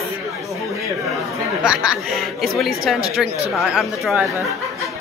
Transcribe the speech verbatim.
It's Willie's turn to drink tonight. I'm the driver.